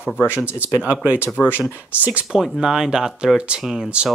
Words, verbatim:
versions, it's been upgraded to version six point nine point thirteen. So